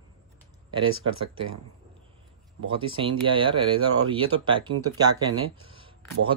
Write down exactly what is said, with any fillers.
Arrays कर सकते हैं। बहुत ही सही दिया यार इरेजर। और ये तो पैकिंग तो क्या कहने, बहुत